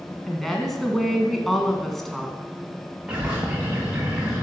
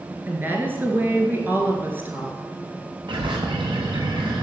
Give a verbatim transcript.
And that is the way we all of us talk.